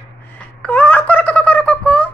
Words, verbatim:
Kok, kok, kok, kok, kok, kok.